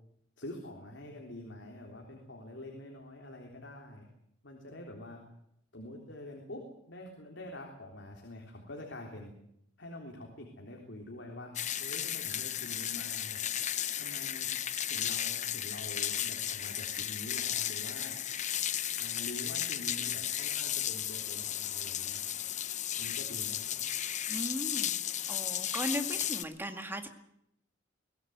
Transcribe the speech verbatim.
ซื้อของมาให้กันดีไหมแบบว่าเป็นของเล็กๆน้อยๆอะไรก็ได้มันจะได้แบบว่าสมมติเจอกันปุ๊บได้ได้รับออกมาใช่ไหมครับก็จะกลายเป็นให้เรามีท็อปิกกันได้คุยด้วยว่าเฮ้ยทำไมถึงเลือกชิ้นนี้มาทำไมถึงเราถึงเราแบบออกมาจากชิ้นนี้หรือว่ารู้ว่าชิ้นนี้แบบค่อนข้างจะเป็นตัวตนของเราเลยนะมันก็ดีนะอืมโอ้ก็นึกไม่ถึงเหมือนกันนะคะ